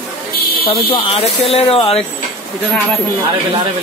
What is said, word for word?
আমি তো আরএফএল এর আরেক